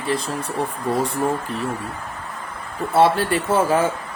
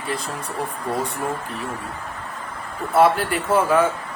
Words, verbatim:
Applications of goes law की होगी। तो आपने देखा होगा